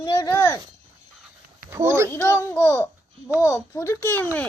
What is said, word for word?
오늘은 보드 뭐 이런 거 뭐 보드 게임을